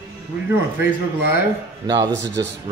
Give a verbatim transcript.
What are you doing, Facebook Live? No, this is just